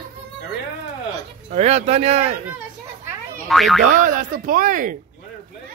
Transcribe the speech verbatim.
Hurry up! Hurry up, Tanya! It does, that's the point!